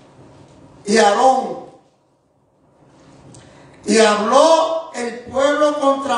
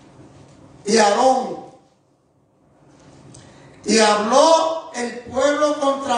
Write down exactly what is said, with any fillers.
Y Aarón. Y habló el pueblo contra